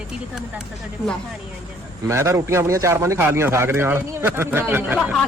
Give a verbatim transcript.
ਕੀ ਤੁਹਾਨੂੰ ਦੱਸਦਾ ਤੁਹਾਡੇ ਮੂੰਹ ਖਾਣੀ ਆਈਆਂ। ਮੈਂ ਤਾਂ ਰੋਟੀਆਂ ਆਪਣੀਆਂ ਚਾਰ ਪੰਜ ਖਾ ਲੀਆਂ ਸਾਗ ਦੇ ਨਾਲ।